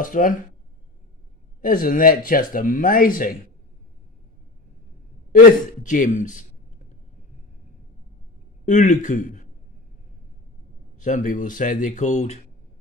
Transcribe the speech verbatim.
Last one. Isn't that just amazing? Earth gems. Uluku. Some people say they're called